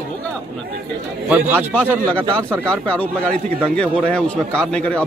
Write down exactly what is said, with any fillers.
होगा अपना देखेगा। और भाजपा सर लगातार सरकार पे आरोप लगा रही थी कि दंगे हो रहे हैं, उसमें कार्य नहीं करे।